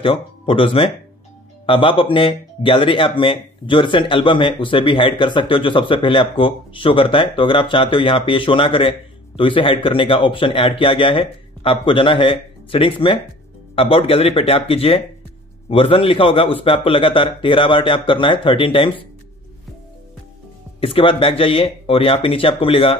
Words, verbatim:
हो फोटोज में। अब आप अपने गैलरी ऐप में जो रिसेंट एल्बम है उसे भी हाइड कर सकते हो, जो सबसे पहले आपको शो करता है। तो अगर आप चाहते हो यहाँ पे ये शो ना करे तो इसे हाइड करने का ऑप्शन ऐड किया गया है। आपको जाना है सेटिंग्स में, अबाउट गैलरी पे टैप कीजिए, वर्जन लिखा होगा उस पर आपको लगातार तेरह बार टैप करना है, थर्टीन टाइम्स। इसके बाद बैक जाइए और यहाँ पे नीचे आपको मिलेगा